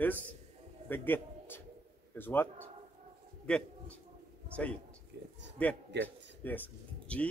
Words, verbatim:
is the get. Is what? Get. Say it. Get. Get. Get. Yes. G.